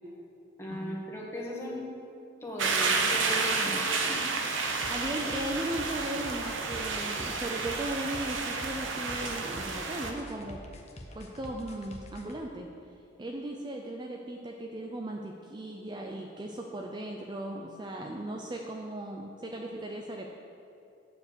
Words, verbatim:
Ah, creo que esos son todos los que... Había probablemente algunos, eh, sobre todo en el municipio de aquí en Bogotá, ¿no? Como puestos mm, ambulantes. Él dice de una arepita que tiene como mantequilla y queso por dentro, o sea, no sé cómo se calificaría esa arepa.